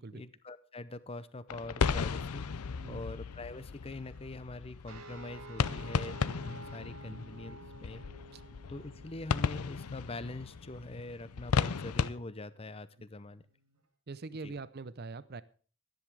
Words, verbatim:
बिल्कुल, बिल्कुल। It comes at the cost of our privacy और प्राइवेसी कहीं न कहीं हमारी कॉम्प्रोमाइज़ होती है इन सारी कन्वीनियंस में। तो इसलिए हमें इसका बैलेंस जो है रखना बहुत ज़रूरी हो जाता है आज के ज़माने में। जैसे कि अभी जी, आपने बताया प्राइ